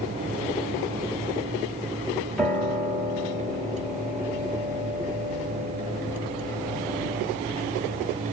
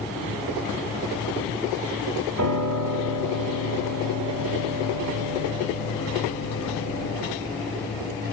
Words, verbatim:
(no speech)